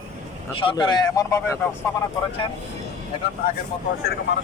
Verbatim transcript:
সরকারে এমন ভাবে ব্যবস্থাপনা করেছেন, এখন আগের মতো সেরকম